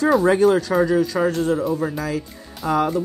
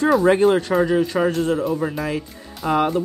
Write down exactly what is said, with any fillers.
If you're a regular charger who charges it overnight, uh, the